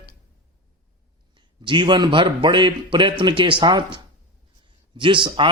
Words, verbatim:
जीवन भर बड़े प्रयत्न के साथ जिस